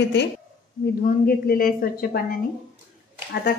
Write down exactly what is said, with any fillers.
घेते मी धुवून घेतलेले आहे स्वच्छ पाण्याने। आता